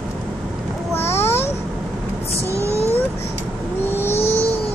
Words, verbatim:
One, two, three.